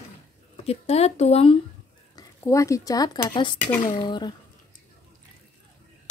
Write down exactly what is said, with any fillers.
kita tuang kuah kicap ke atas telur.